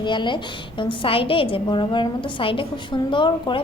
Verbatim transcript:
সিরিয়ালে এবং সাইডে যে বরাবরের মতো সাইডে খুব সুন্দর করে